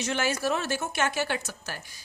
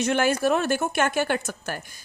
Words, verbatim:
Visualise करो और देखो क्या क्या कट सकता है।